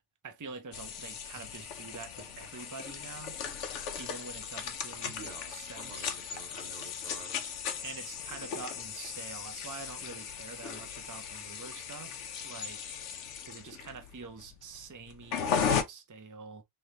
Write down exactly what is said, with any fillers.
I feel like there's a, they kind of just do that with everybody now, even when it doesn't really make sense. And it's kind of gotten stale. That's why I don't really care that much about the newer stuff. Like, because it just kind of feels samey, stale.